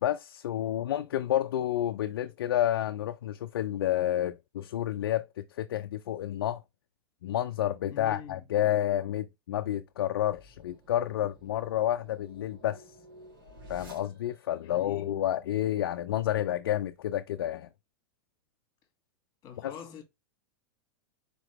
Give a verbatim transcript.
بس وممكن برضو بالليل كده نروح نشوف ال- الجسور اللي هي بتتفتح دي فوق النهر. المنظر بتاعها امم. جامد، ما بيتكررش، بيتكرر مرة واحدة بالليل بس. فاهم قصدي؟ فاللي حقيقي. هو ايه يعني، المنظر هيبقى جامد كده كده يعني. طب خلاص. بس